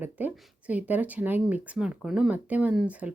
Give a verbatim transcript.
ಬರುತ್ತೆ. ಸೊ ಈ ಥರ ಚೆನ್ನಾಗಿ ಮಿಕ್ಸ್ ಮಾಡಿಕೊಂಡು ಮತ್ತೆ ಒಂದು ಸ್ವಲ್ಪ